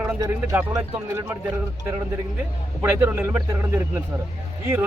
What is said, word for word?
తిరగడం జరిగింది. గతంలో అయితే తొమ్మిది నెలల మట్టి తిరగడం జరిగింది. ఇప్పుడైతే రెండు నెలల మట్టి తిరగడం జరుగుతుంది సార్. ఈ